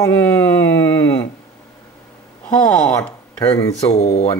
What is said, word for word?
ฮอดถึงส่วน